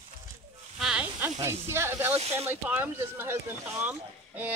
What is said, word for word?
Hi, I'm Kecia of Ellis Family Farms. This is my husband Tom.